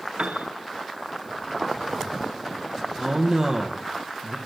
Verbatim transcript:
Oh no.